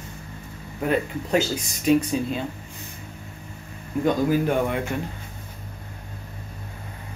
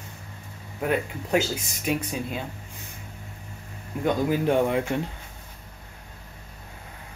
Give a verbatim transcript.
but it completely stinks in here. We've got the window open.